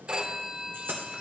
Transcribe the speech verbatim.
(no speech)